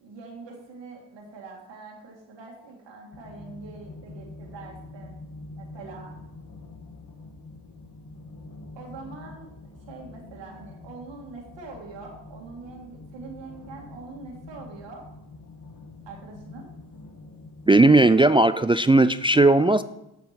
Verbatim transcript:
yengesini mesela sen arkadaşla dersin kanka yengeyi de getir dersin mesela. O zaman şey mesela hani onun nesi oluyor? Onun yenge, senin yengen onun nesi oluyor? Arkadaşının? Benim yengem arkadaşımla hiçbir şey olmaz.